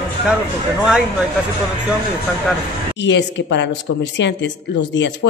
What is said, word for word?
Caros porque no hay, no hay casi producción y están caros. Y es que para los comerciantes los días fuertes